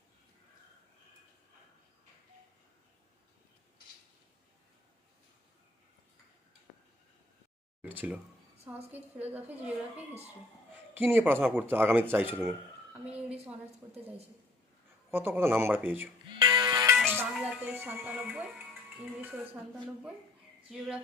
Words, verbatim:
ছিল সংস্কৃত, philosophy, geography, history. কি নিয়ে পড়াশোনা করতে আগামীতে চাইছো তুমি? আমি ইংলিশ অনার্স করতে চাইছি। কত কত নাম্বার পেয়েছো? বাংলাতে সাতানব্বই, ইংলিশে সাতানব্বই, জিওগ্রাফি